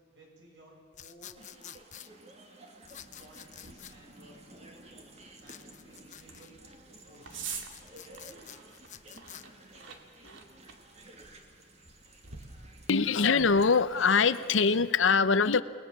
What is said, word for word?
with your own confidence and your own scientific position. You know, I think uh, one of the